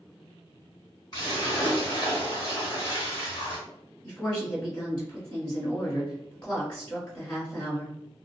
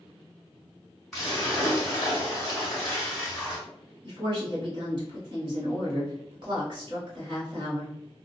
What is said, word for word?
Before she had begun to put things in order, the clock struck the half hour.